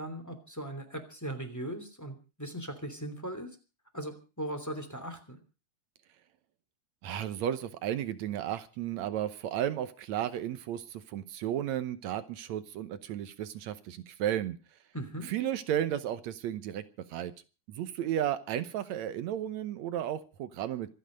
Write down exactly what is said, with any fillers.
Dann, ob so eine App seriös und wissenschaftlich sinnvoll ist? Also, woraus sollte ich da achten? Ah, Du solltest auf einige Dinge achten, aber vor allem auf klare Infos zu Funktionen, Datenschutz und natürlich wissenschaftlichen Quellen. Mhm. Viele stellen das auch deswegen direkt bereit. Suchst du eher einfache Erinnerungen oder auch Programme mit